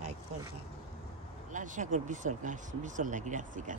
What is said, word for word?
like করবা লাল শাকের বিচর গাছ বিচর লাগি রাখছি গাছ